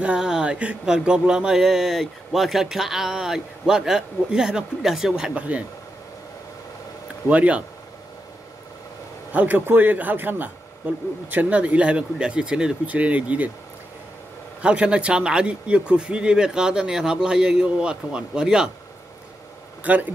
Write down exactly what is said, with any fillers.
قال قبل ما يي وككعاي و إله بان كل هسه واحد بحرين ورياض هلك كوي هلكنا بل جنada إله بان كل هسه جنada ku jireen ay diideen halkana jaamacadi iyo koofiyadii bay qaadanayaan hablaha iyaga waa kawan wariyaad